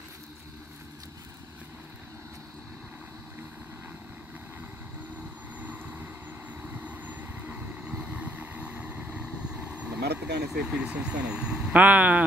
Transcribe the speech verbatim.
மரத்துக்கான safety distance தானே. ஆ